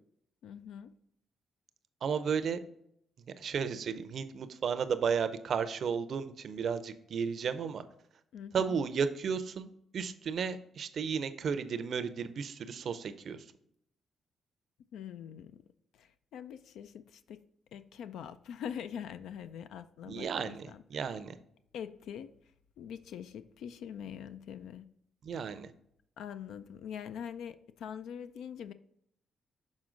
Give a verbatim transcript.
Hı hı. Ama böyle, ya şöyle söyleyeyim, Hint mutfağına da bayağı bir karşı olduğum için birazcık geriyeceğim ama Hı hı. tavuğu yakıyorsun, üstüne işte yine köridir, möridir bir sürü sos ekiyorsun. Hmm. Ya bir çeşit işte e, kebap yani hani aslına Yani, bakarsan yani, eti bir çeşit pişirme yöntemi. yani. Anladım. Yani hani tandırı deyince